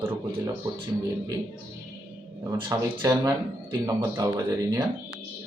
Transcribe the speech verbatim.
সদর উপজেলা পশ্চিম বিএনপি এবং সাবেক চেয়ারম্যান তিন নম্বর তালবাজার ইউনিয়ন